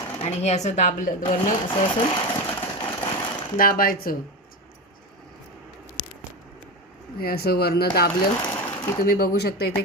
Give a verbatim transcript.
आणि हे असं दाबलं वरनं असं असं दाबायचं. हे असं वरनं दाबलं की तुम्ही बघू शकता इथे